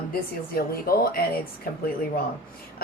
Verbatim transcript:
This is illegal and it's completely wrong.